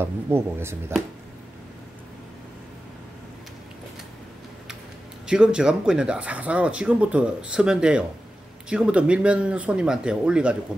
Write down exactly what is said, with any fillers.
먹어보겠습니다. 지금 제가 먹고 있는데 아삭아삭하고 지금부터 서면 돼요. 지금부터 밀면 손님한테 올려가지고